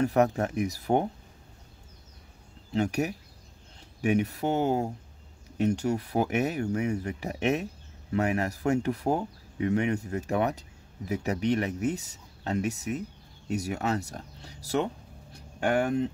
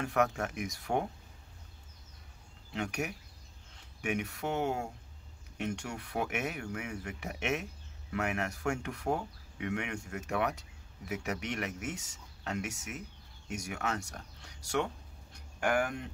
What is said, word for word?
one factor is four. Okay, then four into four a remain with vector a, minus four into four remain with vector what? Vector b, like this, and this is your answer. So um